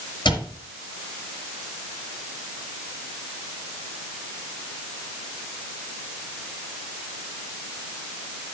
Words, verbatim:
(no speech)